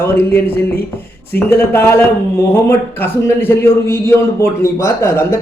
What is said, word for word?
அவர் இல்லைன்னு சொல்லி சிங்களத்தால் முகமட் கசுங்கன்னு சொல்லி ஒரு வீடியோ ஒன்று போட்டு நீ பார்த்தா அந்த